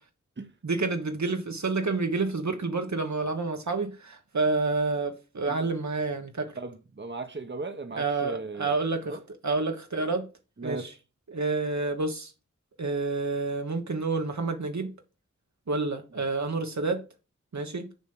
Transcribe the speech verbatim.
دي كانت بتجيلي في السؤال ده، كان بيجيلي في سبورك البارتي لما بلعبها مع اصحابي. ف فعلم معايا يعني، فاكره. طب معكش اجابات؟ معكش؟ آه، اقول لك اخت... اقول لك اختيارات. ماشي. ماشي. آه بص، آه ممكن نقول محمد نجيب، ولا آه انور السادات. ماشي.